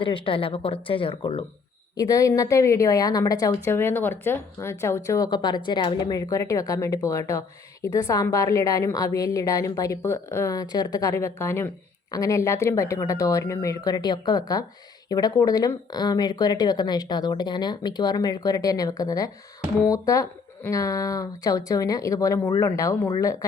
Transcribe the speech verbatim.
മധുരം ഇഷ്ടമല്ല, അപ്പോൾ കുറച്ചേ ചേർക്കുള്ളൂ. ഇത് ഇന്നത്തെ വീഡിയോയാ. നമ്മുടെ ചൗച്ചവയെന്ന് കുറച്ച് ചൗച്ചവൊക്കെ പറിച്ച് രാവിലെ മെഴുക്കുരട്ടി വെക്കാൻ വേണ്ടി പോകാം കേട്ടോ. ഇത് സാമ്പാറിലിടാനും അവിയലിലിടാനും പരിപ്പ് ചേർത്ത് കറി വെക്കാനും അങ്ങനെ എല്ലാത്തിനും പറ്റും കേട്ടോ. തോരനും മെഴുക്കുരട്ടിയും ഒക്കെ വെക്കാം. ഇവിടെ കൂടുതലും മെഴുക്കുരട്ടി വെക്കുന്ന ഇഷ്ടം, അതുകൊണ്ട് ഞാൻ മിക്കവാറും മെഴുക്കുരട്ടി തന്നെ വെക്കുന്നത്. മൂത്ത ചൗച്ചവിന് ഇതുപോലെ മുള്ളുണ്ടാവും. മുള്ള്